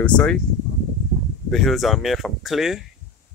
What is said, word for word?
hillside. The hills are made from clay